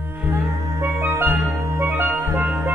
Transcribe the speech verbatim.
(no speech)